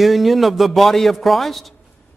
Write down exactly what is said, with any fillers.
union of the body of Christ?